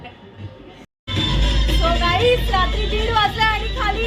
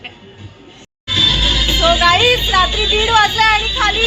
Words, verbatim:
so guys रात्री दीड वाजता आणि खाली